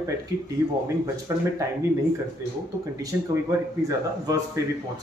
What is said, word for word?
पेट की D warming बचपन में टाइमली नहीं करते हो तो कंडीशन कभी बार इतनी ज़्यादा वर्स्ट पे भी पहुंच